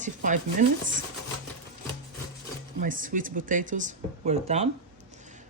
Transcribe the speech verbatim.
Five minutes. My sweet potatoes were done.